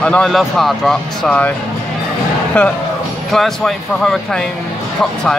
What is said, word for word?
And I love hard rock, so Claire's waiting for Hurricane Cocktail.